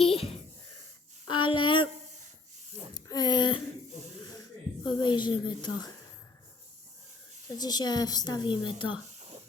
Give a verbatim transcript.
ale e, obejrzymy to. Znaczy się wstawimy to.